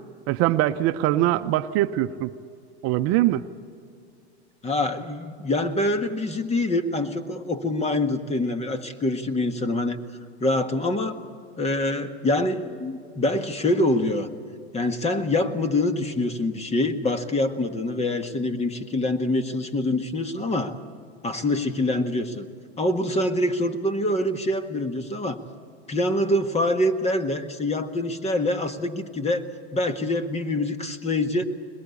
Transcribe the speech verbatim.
Ve sen belki de karına baskı yapıyorsun. Olabilir mi? Ha, yani ben öyle birisi değilim. Yani çok open minded denilen bir açık görüşlü bir insanım. Hani rahatım ama e, yani belki şöyle oluyor. Yani sen yapmadığını düşünüyorsun bir şeyi, baskı yapmadığını veya işte ne bileyim şekillendirmeye çalışmadığını düşünüyorsun ama aslında şekillendiriyorsun. Ama bunu sana direkt sorduklarını yok öyle bir şey yapmıyorum diyorsun ama planladığın faaliyetlerle, işte yaptığın işlerle aslında gitgide belki de birbirimizi kısıtlayıcı